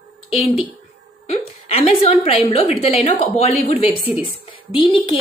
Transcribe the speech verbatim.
ఏంటి? Amazon prime లో విడుదలైన ఒక బాలీవుడ్ వెబ్ సిరీస్. దీనికి